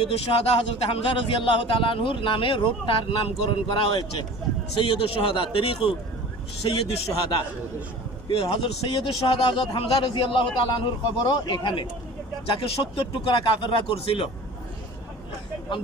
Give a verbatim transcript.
সৈয়দুশ শুহাদা হযরত হামজা রাদিয়াল্লাহু তাআলা আনহুর নামে রোডটার নামকরণ করা হয়েছে সৈয়দুশ শুহাদা, তরিকু সৈয়দুশ শুহাদা। হযরত সৈয়দুশ শুহাদা হযরত হামজা রাদিয়াল্লাহু তাআলা আনহুর কবরও এখানে, যাকে সত্তর টুকরা কাফেররা করছিল।